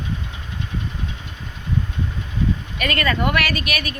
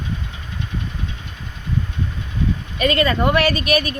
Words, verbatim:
এদিকে দেখো বাবা, এদিকে এদিকে